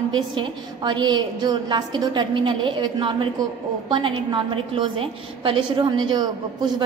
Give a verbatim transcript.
Paste है और ये जो लास्ट के दो टर्मिनल है एक नॉर्मली को ओपन एंड एक नॉर्मली क्लोज है। पहले शुरू हमने जो पुश